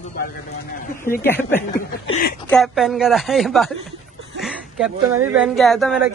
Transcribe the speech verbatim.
बाल कटवाना है। ये कैप पहन कैप पहन कर आया, ये बाल कैप तो मैं भी पहन के आया था मेरा